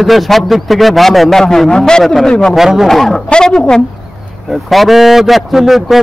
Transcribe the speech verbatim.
সব দিক থেকে ভালো নাকি? খরচও কম। খরচ অ্যাকচুয়ালি